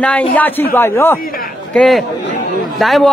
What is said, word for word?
နိုင်ရရှိသွားပြီနော်ကဲနိုင်